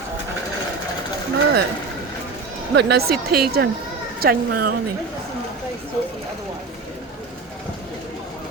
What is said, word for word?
មើលដូចនៅ City ចឹងចាញ់មកនេះ